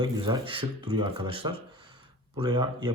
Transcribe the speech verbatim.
Güzel, şık duruyor arkadaşlar. Buraya